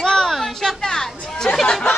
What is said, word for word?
One shot.